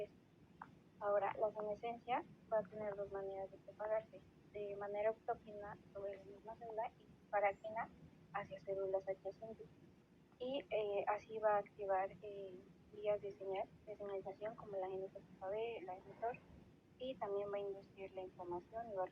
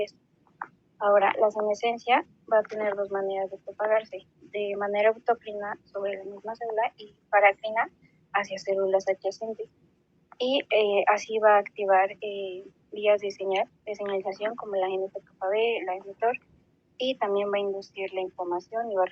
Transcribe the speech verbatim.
Ahora, la senescencia va a tener dos maneras de propagarse, de manera autocrina sobre la misma célula y paracrina hacia células adyacentes. Y eh, así va a activar eh, vías de, señal, de señalización como la N F kappa B, la mTOR, y también va a inducir la inflamación y va a